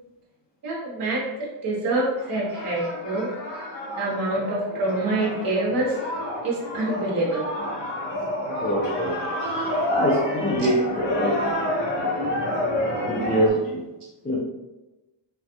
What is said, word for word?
Yeah, math deserved that head, though. The amount of trauma it gave us is unbelievable. For sure. I still get the urge to take curiosity. You know,